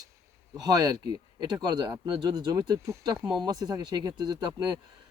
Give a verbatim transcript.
হয় আর কি, এটা করা যায়। আপনার যদি জমিতে টুকটাক মৌমাছি থাকে সেই ক্ষেত্রে যদি আপনি